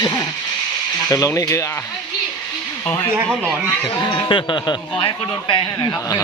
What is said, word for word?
ตกลงนี่คืออ่ะขอให้เขาหลอนขอให้เขาโดนแปลให้หน่อยครับ